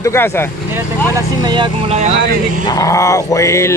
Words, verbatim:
¿Tu casa? Mira, tengo la cima ya como la de Harry. Ah, güey.